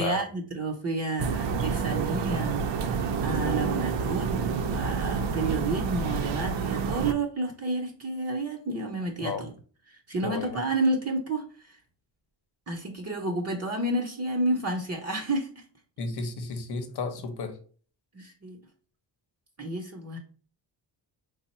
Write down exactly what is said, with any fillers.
Trofea esa niña a laboratorio, a periodismo, debate, a todos los, los talleres que había, yo me metía a todo. Si no me topaban en el tiempo, así que creo que ocupé toda mi energía en mi infancia. Sí, sí, sí, sí, sí, está súper. Sí. Y eso, pues.